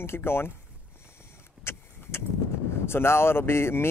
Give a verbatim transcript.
Keep going. So now it'll be me